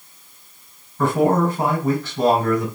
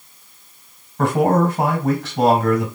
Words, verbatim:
For four or five weeks longer, the